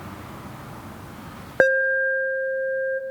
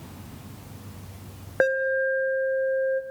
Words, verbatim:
(no speech)